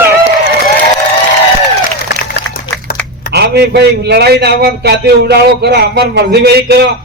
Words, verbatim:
आम्ही भाई लड़ाई ना आवाम काते उड़ाड़ो करो, हमार मर्जी भाई करो।